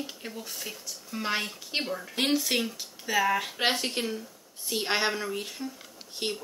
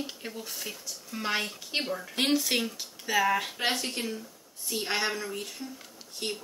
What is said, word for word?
it will fit my keyboard. I didn't think that, but as you can see, I have a Norwegian keyboard.